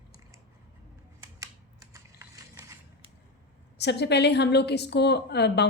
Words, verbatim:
सबसे पहले हम लोग इसको